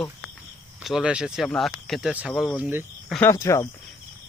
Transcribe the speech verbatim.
চলে এসেছি আমরা আখ খেতে ছাগলবন্দি।